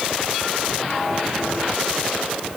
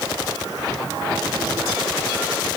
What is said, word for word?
(no speech)